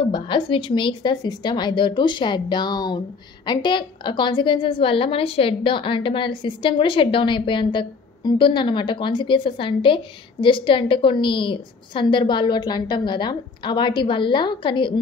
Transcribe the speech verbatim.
bus which makes the system either to shut down. అంటే consequences వల్ల మన shut down అంటే మన సిస్టమ్ కూడా షట్ డౌన్ అయిపోయేంత ఉంటుందన్నమాట. కాన్సిక్వెన్సెస్ అంటే జస్ట్ అంటే కొన్ని సందర్భాలు అట్లా అంటాం కదా, వాటి వల్ల కానీ